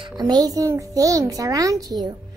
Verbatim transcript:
amazing things around you.